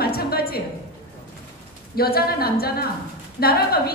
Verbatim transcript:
마찬가지예요. 여자나 남자나 나라가 위